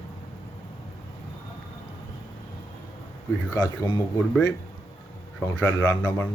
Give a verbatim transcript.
কিছু কাজকর্ম করবে, সংসারে রান্না বান্না